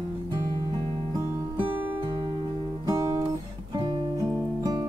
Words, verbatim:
(no speech)